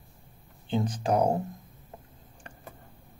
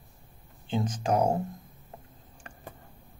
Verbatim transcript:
install